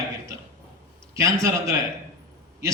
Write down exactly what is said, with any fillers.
ಆಗಿರ್ತಾರೆ. ಕ್ಯಾನ್ಸರ್ ಅಂದರೆ